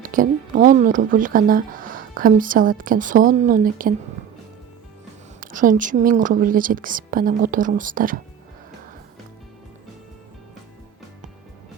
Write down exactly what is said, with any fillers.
экен. он рубль гана комиссия алат экен, сонун экен. Ошон үчүн миң рубльге жеткизип анан которуңуздар.